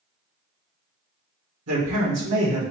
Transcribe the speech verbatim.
Their parents may have